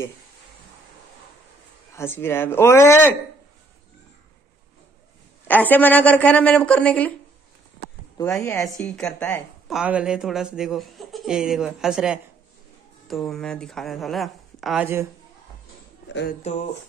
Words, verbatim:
हंस भी रहा है। ओए ऐसे मना कर रखा है ना मैंने करने के लिए, तो गाइस ये ऐसे ही करता है, पागल है थोड़ा सा। देखो ये देखो हंस रहा है। तो मैं दिखा रहा था आज, तो